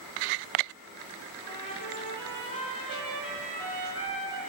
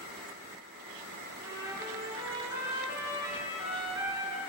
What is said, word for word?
(no speech)